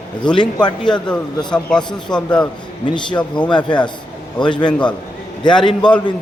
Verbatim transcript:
The ruling party or the, the some persons from the Ministry of Home Affairs, West Bengal, they are involved in